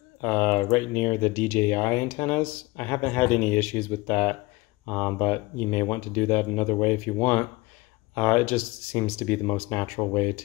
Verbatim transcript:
uh, right near the D J I antennas. I haven't had any issues with that, um, but you may want to do that another way if you want. Uh, it just seems to be the most natural way to